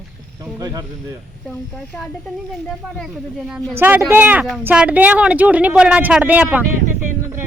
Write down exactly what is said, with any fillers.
ਚੌਂਕਾ ਛੱਡ ਦਿੰਦੇ ਆ ਚੌਂਕਾ ਛੱਡ ਤਾਂ ਨਹੀਂ ਦਿੰਦੇ ਪਰ ਇੱਕ ਦੂਜੇ ਨਾਲ ਮਿਲ ਕੇ ਛੱਡਦੇ ਆ ਛੱਡਦੇ ਆ ਹੁਣ ਝੂਠ ਨਹੀਂ ਬੋਲਣਾ ਛੱਡਦੇ ਆਪਾਂ